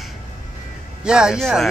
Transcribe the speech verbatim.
Yeah, yeah,